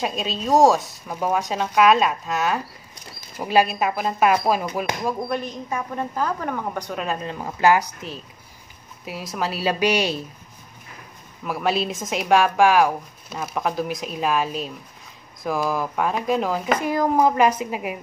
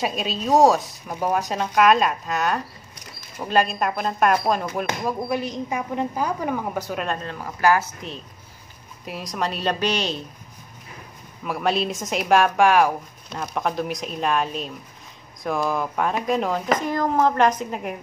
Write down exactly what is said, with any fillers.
siyang i-reuse. Mabawasan ng kalat, ha? Huwag laging tapon ng tapon. Huwag, huwag ugaliing tapon ng tapon ng mga basura, lalo ng mga plastic. Ito yung sa Manila Bay. Mag malinis na sa ibabaw. Napakadumi sa ilalim. So, para ganon. Kasi yung mga plastic na ganyan,